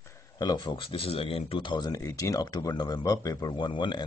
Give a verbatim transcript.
Hello folks, this is again two thousand eighteen October November paper one one and